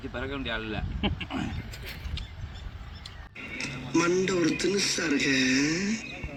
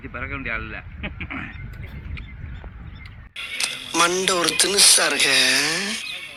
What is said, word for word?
பறக்க வேண்டிய ஆள் இல்லை. மண்டை ஒரு தினுசா இருக்க.